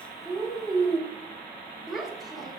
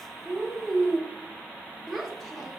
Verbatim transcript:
Mm. Okay.